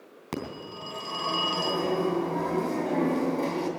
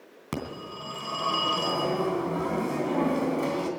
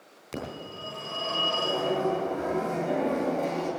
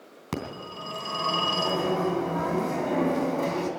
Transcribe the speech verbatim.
(no speech)